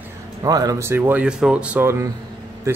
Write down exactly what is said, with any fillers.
Right, and obviously, what are your thoughts on this